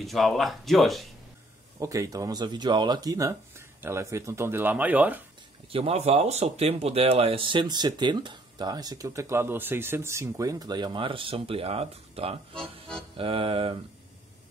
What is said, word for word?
Videoaula de hoje. Ok, então vamos à videoaula aqui, né? Ela é feita em tom de Lá maior. Aqui é uma valsa, o tempo dela é cento e setenta, tá? Esse aqui é o teclado seiscentos e cinquenta da Yamaha, ampliado, tá? É...